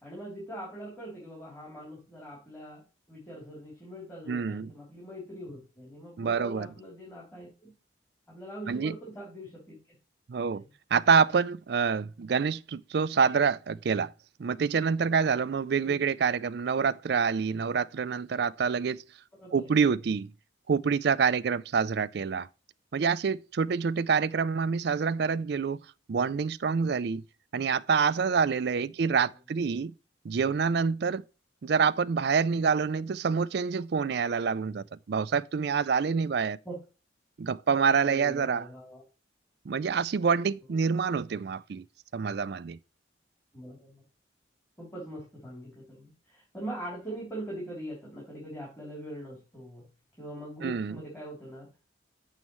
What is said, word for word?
आणि मग तिथं आपल्याला कळतं की बाबा हा माणूस जरा आपल्या विचारसरणीशी मिळता-जुळता आहे, हं. तर मग आपली मैत्री होते आणि मग पुढे बरोबर. आपलं जे नातं आहे ते आपल्याला म्हणजे आयुष्यभर पण साथ देऊ शकते इतक्यात. हो. आता आपण अ, गणेश उत्सव साजरा अ, केला. मग त्याच्यानंतर काय झालं मग वेगवेगळे कार्यक्रम नवरात्र आली. नवरात्रनंतर आता लगेच बरोबर आहे. खोपडी होती. खोपडीचा कार्यक्रम साजरा केला. म्हणजे असे छोटे-छोटे कार्यक्रम आम्ही साजरा करत गेलो. बॉन्डिंग स्ट्राँग झाली आणि आता असं झालेलं आहे, की रात्री जेवणानंतर जर आपण बाहेर निघालो नाही, तर समोरच्यांचे फोन यायला लागून जातात. "भाऊसाहेब तुम्ही आज आले नाही बाहेर. हो. गप्पा मारायला या जरा." बरोबर आहे. हां, हां. म्हणजे अशी बॉन्डिंग हं. निर्माण होते मग आपली समाजामध्ये. बरोबर. खूपच मस्त सांगितलं तुम्ही. पण मग अडचणी पण कधी-कधी येतात ना, कधी-कधी आपल्याला वेळ नसतो किंवा मग हं. ग्रुप्समध्ये काय होतं ना